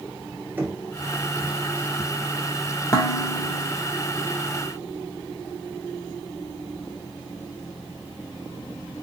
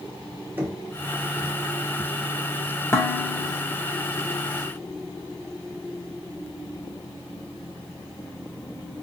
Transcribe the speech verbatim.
(no speech)